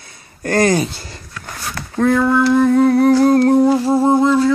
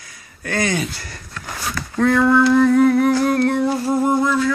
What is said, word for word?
And